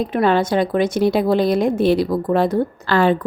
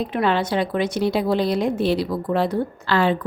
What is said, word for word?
একটু নাড়াচাড়া করে চিনিটা গলে গেলে দিয়ে দিব গুঁড়া দুধ আর